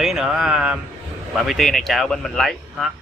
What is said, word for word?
tí nữa bạn pê tê này chạy ở bên mình lấy đó.